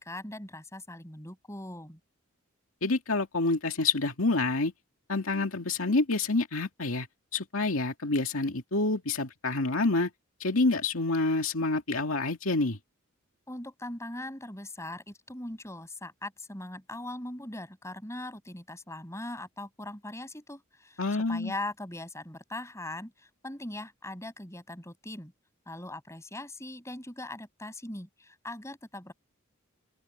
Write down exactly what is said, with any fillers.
kebaikan dan rasa saling mendukung. Jadi kalau komunitasnya sudah mulai, tantangan terbesarnya biasanya apa ya? Supaya kebiasaan itu bisa bertahan lama, jadi nggak cuma semangat di awal aja nih. Untuk tantangan terbesar itu tuh muncul saat semangat awal memudar karena rutinitas lama atau kurang variasi tuh. Ah, Supaya kebiasaan bertahan, penting ya ada kegiatan rutin, lalu apresiasi dan juga adaptasi nih, agar tetap